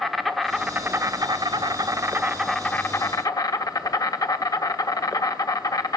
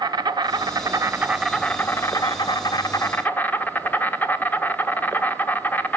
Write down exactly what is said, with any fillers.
(no speech)